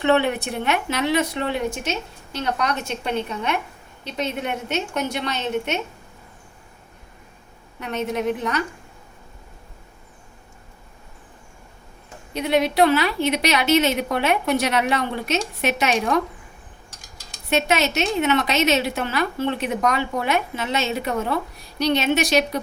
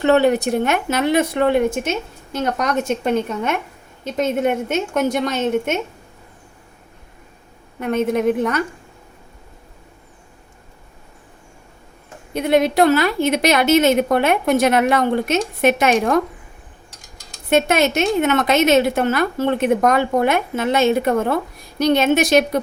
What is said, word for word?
ஸ்லோவில் வச்சுருங்க. நல்ல ஸ்லோவில் வச்சுட்டு நீங்கள் பாகு செக் பண்ணிக்கோங்க. இப்போ இதில் இருந்து கொஞ்சமாக எடுத்து நம்ம இதில் விடலாம். இதில் விட்டோம்னா இது போய் அடியில் இது போல் கொஞ்சம் நல்லா உங்களுக்கு செட் ஆகிடும். செட் ஆகிட்டு இதை நம்ம கையில் எடுத்தோம்னா உங்களுக்கு இது பால் போல் நல்லா எடுக்க வரும். நீங்கள் எந்த ஷேப்புக்கு